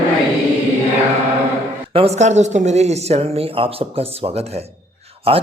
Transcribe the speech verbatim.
नमस्कार दोस्तों, मेरे इस चैनल में आप सबका स्वागत है।